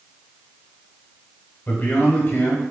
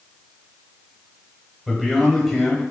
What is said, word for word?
But beyond the camp,